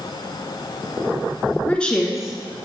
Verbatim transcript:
Riches